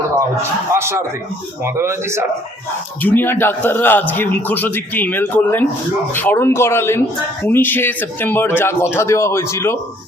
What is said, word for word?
পাঁচ শতাংশ Mamata Banerjee sir junior ডাক্তাররা আজকে মুখ্য সচিবকে ইমেল করলেন, স্মরণ করালেন উনিশে সেপ্টেম্বর যা কথা দেওয়া হয়েছিল